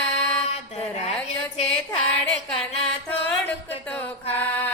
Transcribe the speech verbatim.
ધરાવ્યો છે થાળ કાના થોડુંક તો ખા.